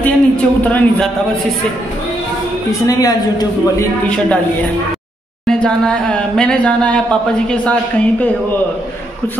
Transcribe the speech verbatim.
नीचे उतरा नहीं जाता बस इससे। इसने भी आज यूट्यूब वाली टी शर्ट डाली है। मैंने जाना है मैंने जाना है पापा जी के साथ कहीं पे, वो कुछ